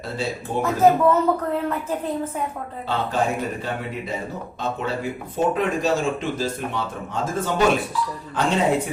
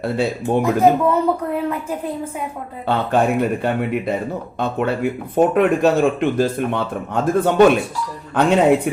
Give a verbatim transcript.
അതിന്റെ ബോംബ് ആ കാര്യങ്ങൾ എടുക്കാൻ വേണ്ടിയിട്ടായിരുന്നു ആ കൂടെ ഫോട്ടോ എടുക്കാന്നൊരു ഒറ്റ ഉദ്ദേശത്തിൽ മാത്രം ആദ്യത്തെ സംഭവമല്ലേ അങ്ങനെ അയച്ചു.